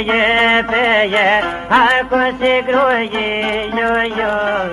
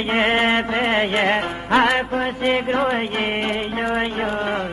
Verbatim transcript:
ye ye ha ko se gro ye yo yo